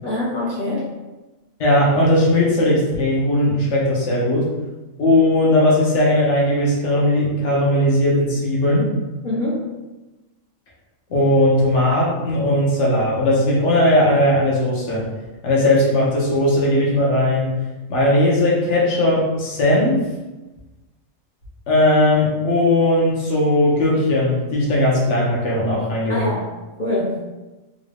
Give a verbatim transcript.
Ne? Okay. Ja, und das schmilzt halt extrem gut und schmeckt auch sehr gut. Und dann, was ich sehr gerne reingebe, ist karamell karamellisierte Zwiebeln Mhm. und Tomaten und Salat. Und das wird ohne eine, eine, eine Soße, eine selbstgemachte Soße. Da gebe ich mal rein Mayonnaise, Ketchup, Senf ähm, und so Gürkchen, die ich dann ganz klein hacke und auch Ah reingebe. ja, cool.